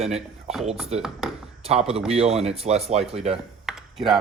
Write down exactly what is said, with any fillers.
then it holds the top of the wheel and it's less likely to get out.